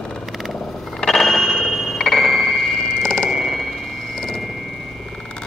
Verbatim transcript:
(no speech)